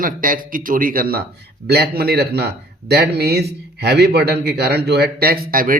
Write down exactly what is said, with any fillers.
ना टैक्स की चोरी करना, ब्लैक मनी रखना, दैट मीन्स हैवी बर्डन के कारण जो है टैक्स एवेड